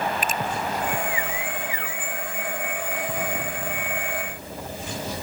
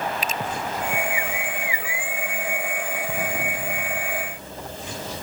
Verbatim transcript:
(no speech)